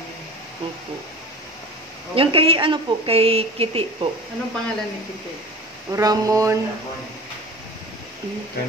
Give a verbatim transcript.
Opo. Oh. Yung kay ano po, kay Kitty po. Anong pangalan ni Kitty? Ramon. Ramon.